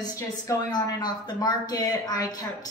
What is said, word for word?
was just going on and off the market. I kept